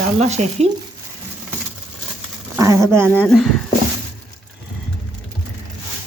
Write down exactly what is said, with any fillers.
الله شايفين هذا بقى انا